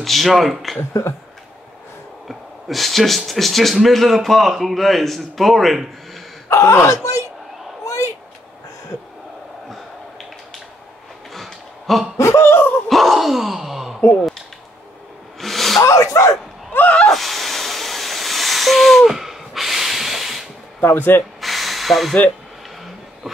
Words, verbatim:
Joke. It's just it's just middle of the park all day. This is boring. Oh, wait, wait. Oh. Oh. Oh. Oh, it's through. Ah. That was it. That was it.